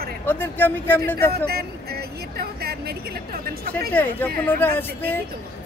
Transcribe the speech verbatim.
ওদেরকে আমি কেমনে দেখাবো? ইয়েটাও দেন, মেডিকেলেরটাও দেন, সবটাই। সেটাই, যখন ওরা আসবে